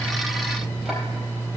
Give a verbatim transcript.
(no speech)